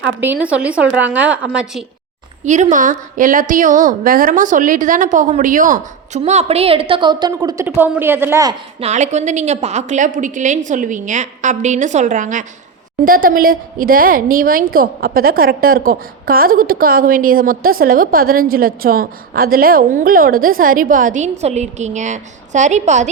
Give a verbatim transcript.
அப்படின்னு சொல்லி சொல்கிறாங்க அம்மாச்சி. இருமா, எல்லாத்தையும் வெகரமாக சொல்லிட்டு தானே போக முடியும், சும்மா அப்படியே எடுத்த கவுத்தன்னு கொடுத்துட்டு போக முடியாதுல்ல, நாளைக்கு வந்து நீங்கள் பார்க்கல பிடிக்கலன்னு சொல்லுவீங்க அப்படின்னு சொல்கிறாங்க. இந்த தமிழ் இதை நீ வாங்கிக்கோ, அப்போ தான் கரெக்டாக இருக்கும். காது குத்துக்கு ஆக வேண்டிய மொத்த செலவு பதினஞ்சு லட்சம், அதில் உங்களோடது சரி பாதின்னு சொல்லியிருக்கீங்க. சரி பாதி